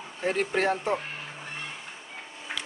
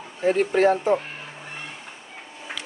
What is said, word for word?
Edi Prianto.